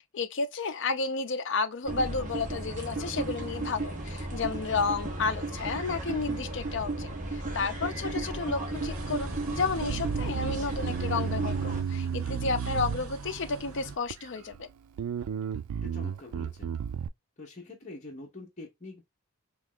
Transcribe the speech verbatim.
এক্ষেত্রে আগে নিজের আগ্রহ বা দুর্বলতা যেগুলো আছে সেগুলো নিয়ে ভাবুন। যেমন রং, আলো ছায়া নাকি নির্দিষ্ট একটা অবজেক্ট। তারপর ছোট ছোট লক্ষ্য ঠিক করুন। যেমন এই সপ্তাহে আমি নতুন একটা রং ব্যবহার করব। এতে যে আপনার অগ্রগতি সেটা কিন্তু স্পষ্ট হয়ে যাবে। এটা চমৎকার বলেছেন। তো সেক্ষেত্রে এই যে নতুন টেকনিক